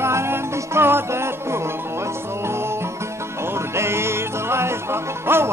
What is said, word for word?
And destroyed that poor boy's soul. Oh, the days of life, oh.